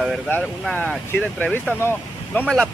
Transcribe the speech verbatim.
La verdad, una chida entrevista, no, no me la